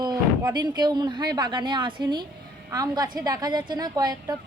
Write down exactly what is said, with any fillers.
কদিন কেউ মনে হয় বাগানে আসেনি, আম গাছে দেখা যাচ্ছে না, কয়েকটা